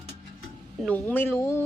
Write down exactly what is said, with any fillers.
หนูไม่รู้